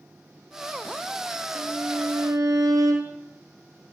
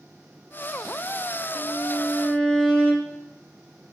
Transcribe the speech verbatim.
(no speech)